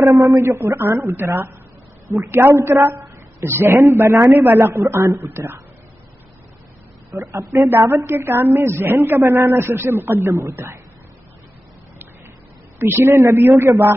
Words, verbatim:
ब्रह्म में जो कुरान उतरा वो क्या उतरा? जहन बनाने वाला कुरान उतरा। और अपने दावत के काम में जहन का बनाना सबसे मुकद्दम होता है। पिछले नबियों के